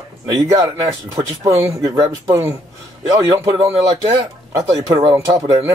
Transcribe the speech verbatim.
Now you got it next. Put your spoon. Get, grab your spoon. Oh, you don't put it on there like that? I thought you put it right on top of there.